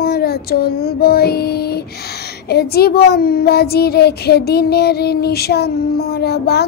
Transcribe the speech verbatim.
আমরা চলবই এ জীবন বাজি রেখে দিনের নিশান মরা।